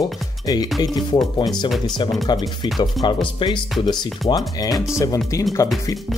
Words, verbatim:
a eighty-four point seven seven cubic feet of cargo space to the seat one and seventeen cubic feet